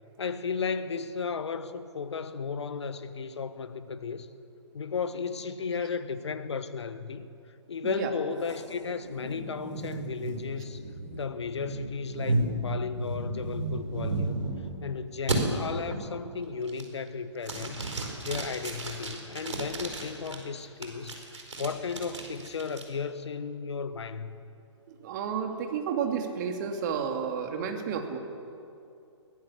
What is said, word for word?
I feel like this uh, hour should focus more on the cities of Madhya Pradesh because each city has a different personality. Even Yeah. though the state has many towns and villages, the major cities like Bhopal, Indore, Jabalpur, Gwalior, and Ujjain all have something unique that represents their identity. And when you think of these cities, what kind of picture appears in your mind? Uh, thinking about these places uh, reminds me of home.